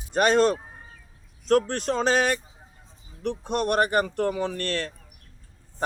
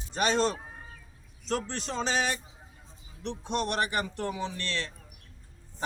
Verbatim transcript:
যাই হোক, চব্বিশ অনেক দুঃখ ভরাক্রান্ত মন নিয়ে